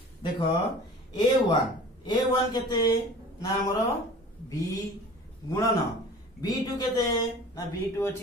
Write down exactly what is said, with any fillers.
देख ए वन ए वन केते ना हमरो बी गुणन बी टू केते ना बी टू अछि